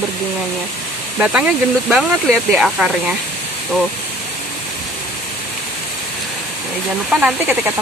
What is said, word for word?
berbunganya. Batangnya gendut banget, lihat deh akarnya tuh. Oke, jangan lupa nanti ketika